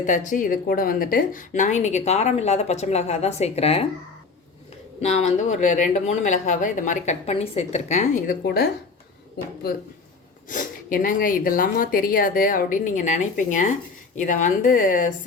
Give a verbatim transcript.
சேர்த்தாச்சு. இது கூட வந்துட்டு நான் இன்றைக்கி காரம் இல்லாத பச்சை மிளகாய் தான் சேர்க்குறேன். நான் வந்து ஒரு ரெண்டு மூணு மிளகாவை இது மாதிரி கட் பண்ணி சேர்த்துருக்கேன். இது கூட உப்பு. என்னங்க இதெல்லாமா தெரியாது அப்படின்னு நீங்கள் நினைப்பீங்க. இதை வந்து